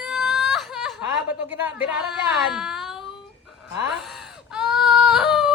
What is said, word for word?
Ha? Ba't mo binarang yan? Ha?